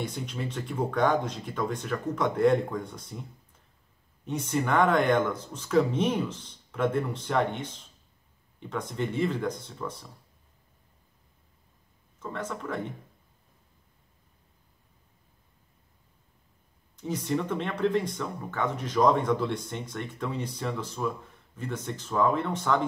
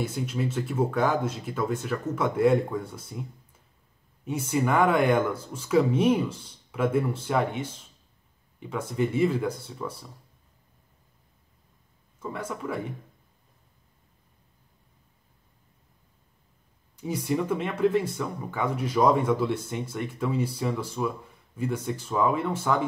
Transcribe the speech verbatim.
sentimentos equivocados de que talvez seja culpa dela e coisas assim. Ensinar a elas os caminhos para denunciar isso e para se ver livre dessa situação. Começa por aí. Ensina também a prevenção, no caso de jovens adolescentes aí que estão iniciando a sua vida sexual e não sabem